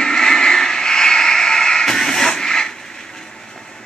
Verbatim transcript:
(no speech)